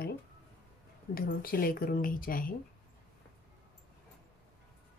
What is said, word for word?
धरून शिलाई करून घ्यायची आहे।